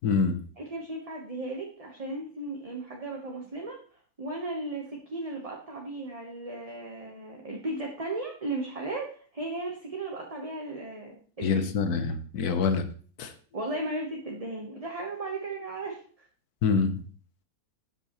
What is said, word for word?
امم. قالت لي مش هينفع اديها لك عشان انت محجبه فمسلمه، وانا السكينه اللي بقطع بيها البيتزا التانية اللي مش حلال هي هي السكينه اللي بقطع بيها يا البيتزا. سلام يا ولد. والله ما رضيت تدهاني، وده حرام عليك يا جدعان. امم.